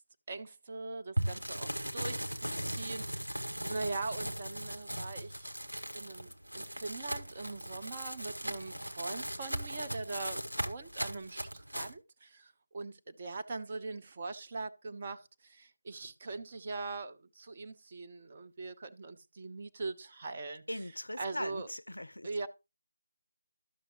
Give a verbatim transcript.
Ängste, das Ganze auch durchzuziehen. Na ja, und dann, äh, war ich in 'nem in Finnland im Sommer mit 'nem Freund von mir, der da wohnt, an 'nem Strand. Und der hat dann so den Vorschlag gemacht, ich könnte ja zu ihm ziehen und wir könnten uns die Miete teilen. Also, Interessant. ja